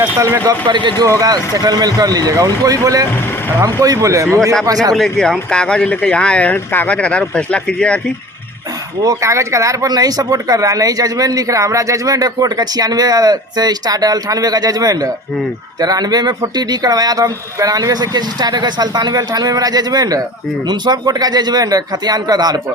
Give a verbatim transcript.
स्थल में गप करके जो होगा सेटलमेंट कर लीजिएगा। उनको भी बोले और हमको भी बोले, बोले कि हम कागज लेके यहाँ आए हैं, कागज के आधार पर फैसला कीजिएगा कि वो कागज के आधार पर नहीं सपोर्ट कर रहा, नहीं जजमेंट लिख रहा। हमारा जजमेंट है कोर्ट का छियानवे से स्टार्ट है, अट्ठानवे का जजमेंट है। तिरानवे में फोर्टी डी करवाया तो हम तिरानवे से केस स्टार्ट है, सल्तानवे अट्ठानवे मेरा जजमेंट है। मुनसब कोर्ट का जजमेंट है खतियान के आधार पर।